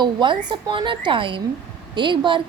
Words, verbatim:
तो once upon a time, एक बार